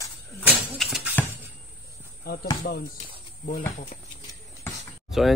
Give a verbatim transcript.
Out of bounds. Bola ko. So